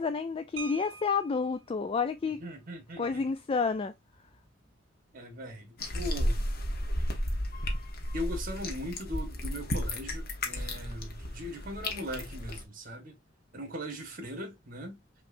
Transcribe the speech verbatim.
ainda queria ser adulto. Olha que coisa insana. É, velho. Eu gostava muito do, do meu colégio, é, de, de quando eu era moleque mesmo, sabe? Era um colégio de freira, né?